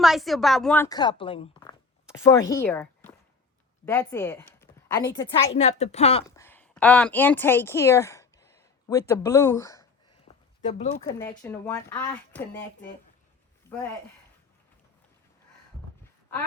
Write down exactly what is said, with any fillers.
Might still buy one coupling for here. That's it. I need to tighten up the pump um, intake here with the blue, the blue connection, the one I connected. But